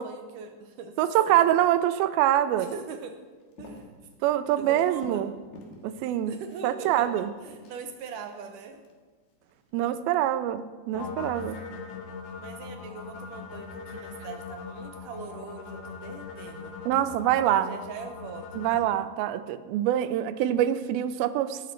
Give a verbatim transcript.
Tô chocada, não, eu tô chocada. Tô, tô mesmo, assim, chateada. Não esperava, né? Não esperava, não esperava. Mas, hein, amiga, eu vou tomar um banho aqui na cidade, tá muito calor hoje, eu tô derretendo. Nossa, vai lá. Já já eu volto. Vai lá, tá? Banho, aquele banho frio só pra